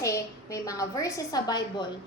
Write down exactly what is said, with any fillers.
Kasi may mga verses sa Bible